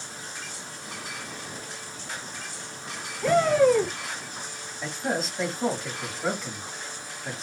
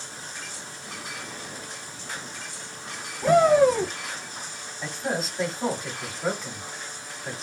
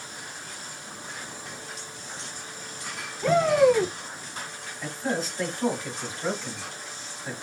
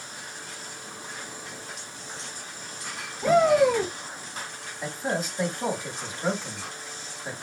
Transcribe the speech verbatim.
At first they thought it was broken.